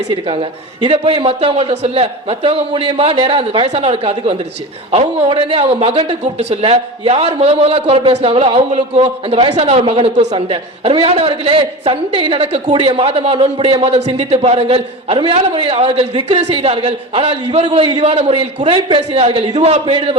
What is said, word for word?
பேசியிருக்காங்க. இதை போய் மற்றவங்கள்ட்ட சொல்ல மற்றவங்க மூலியமா நேரம் அந்த வயசானவருக்கு அதுக்கு வந்துருச்சு. அவங்க உடனே அவங்க மகன்கிட்ட கூப்பிட்டு சொல்ல யார் முத முதல்ல குறை பேசினாங்களோ அவங்களுக்கும் அந்த வயசானவர் மகனுக்கும் சண்டை. அருமையானவர்களே, சண்டை நடக்கக்கூடிய மாதமா நோன்புடைய மாதம் சிந்தித்து பாருங்கள். அருமையான முறையில் அவர்கள் திக்ர் செய்தார்கள், ஆனால் இவர்களோ இழிவான முறையில் குறை பேசினார்கள். இதுவா பேடு